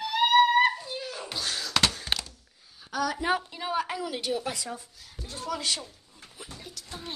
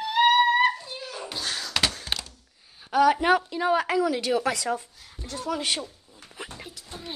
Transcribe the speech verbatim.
Uh, no, you know what? I'm going to do it myself. I just want to show... It's fine.